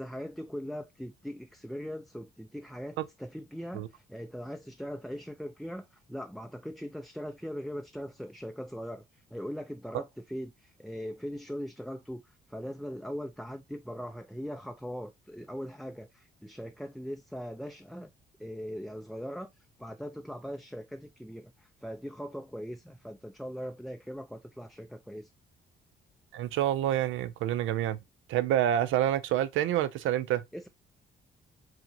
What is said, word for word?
الحاجات دي كلها بتديك اكسبيرينس وبتديك حاجات بالظبط تستفيد بيها. بالظبط. يعني انت لو عايز تشتغل في اي شركه كبيره، لا ما اعتقدش انت تشتغل فيها من غير ما تشتغل في شركات صغيره. هيقول لك اتدربت فين، آه، فين الشغل اللي اشتغلته. فلازم الاول تعدي براها، هي خطوات. اول حاجه الشركات اللي لسه ناشئه، آه، يعني صغيره، بعدها تطلع بقى الشركات الكبيره. فدي خطوه كويسه، فانت ان شاء الله ربنا يكرمك وهتطلع شركه كويسه. ان شاء الله يعني كلنا جميعا. تحب اسال انا سؤال تاني ولا تسال انت؟ اسال.